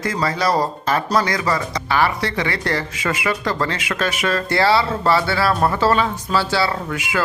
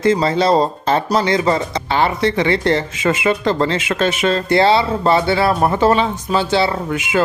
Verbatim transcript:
થી મહિલાઓ આત્મનિર્ભર આર્થિક રીતે સશક્ત બની શકે છે. ત્યારબાદના મહત્વના સમાચાર વિશ્વ